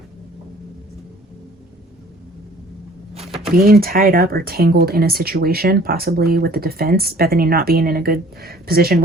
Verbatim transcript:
being tied up or tangled in a situation, possibly with the defense, Bethany not being in a good position